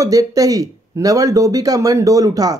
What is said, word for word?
देखते ही नवल डोबी का मन डोल उठा।